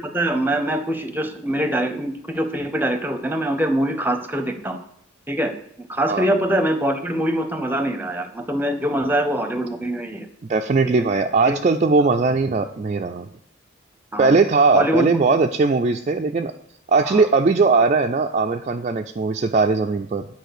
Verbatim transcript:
पता है, मैं मैं कुछ जो मेरे डायरेक्ट कुछ जो फिल्म के डायरेक्टर होते हैं ना, मैं उनके मूवी खास कर देखता हूँ। ठीक है, खास कर यार पता है, मैं बॉलीवुड मूवी में उतना मजा नहीं रहा यार, मतलब मैं जो मजा है वो हॉलीवुड मूवी में ही है। डेफिनेटली भाई, आजकल तो वो मजा नहीं रहा, नहीं रहा। हाँ, पहले था, हॉलीवुड। पहले बहुत अच्छे मूवीज थे, लेकिन एक्चुअली हाँ, अभी जो आ रहा है ना आमिर खान का नेक्स्ट मूवी सितारे जमीन पर,